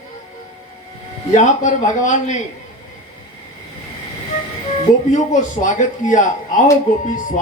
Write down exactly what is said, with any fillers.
यहाँ पर भगवान ने गोपियों को स्वागत किया, आओ गोपी स्वागत।